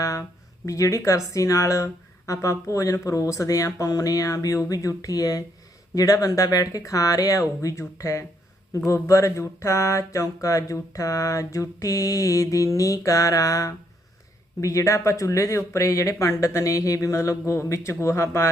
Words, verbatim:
ਵੀ ਜਿਹੜੀ ਕਰਸੀ ਨਾਲ ਆਪਾਂ ਭੋਜਨ ਪਰੋਸਦੇ ਆ ਪਾਉਨੇ ਆ ਵੀ ਉਹ ਵੀ ਝੂਠੀ ਹੈ, ਜਿਹੜਾ ਬੰਦਾ ਬੈਠ ਕੇ ਖਾ ਰਿਹਾ ਉਹ ਵੀ ਝੂਠਾ ਹੈ। ਗੋਬਰ ਝੂਠਾ ਚੌਂਕਾ ਝੂਠਾ ਝੂਠੀ ਦੀਨੀ ਕਾਰਾ, ਵੀ ਜਿਹੜਾ ਆਪਾਂ ਚੁੱਲ੍ਹੇ ਦੇ ਉੱਪਰ ਜਿਹੜੇ ਪੰਡਤ ਨੇ ਇਹ ਵੀ ਮਤਲਬ ਗੋ ਵਿੱਚ ਗੋਹਾ ਪਾ